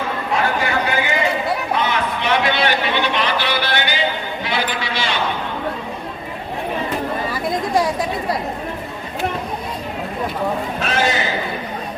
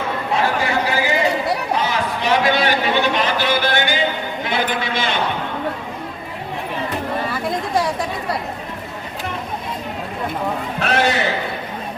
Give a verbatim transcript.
అనుగ్రహం కలిగి ఆ స్వామివారి ప్రముఖ పాత్రవుతారని కోరుకుంటున్నా. అలాగే